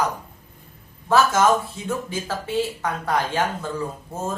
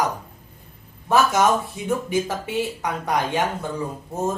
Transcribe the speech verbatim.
Bakau hidup di tepi pantai yang berlumpur